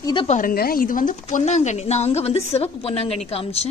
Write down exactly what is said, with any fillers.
இத பாருங்க, இது வந்து பொன்னாங்கண்ணி. நான் அங்க வந்து சிவப்பு பொன்னாங்கண்ணி காமிச்சேன்.